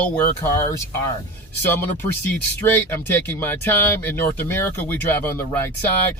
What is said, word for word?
where cars are. So I'm going to proceed straight. I'm taking my time. In North America, we drive on the right side.